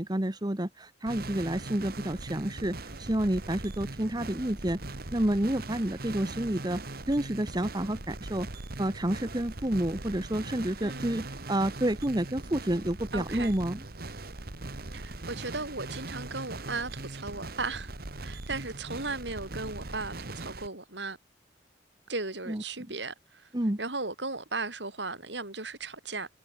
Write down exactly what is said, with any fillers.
你刚才说的，他一直以来性格比较强势，希望你凡事都听他的意见。那么你有把你的这种心里的真实的想法和感受，呃，尝试跟父母，或者说甚至是就是呃，对，重点跟父亲有过表露 OK，吗？我觉得我经常跟我妈吐槽我爸，但是从来没有跟我爸吐槽过我妈，这个就是嗯区别。嗯然后我跟我爸说话呢，要么就是吵架，